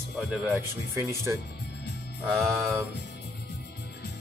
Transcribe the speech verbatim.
I never actually finished it. Um,